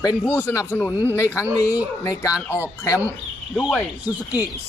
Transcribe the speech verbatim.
เป็นผู้สนับสนุนในครั้งนี้ในการออกแคมป์ด้วย Suzuki